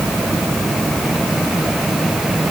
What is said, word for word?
(no speech)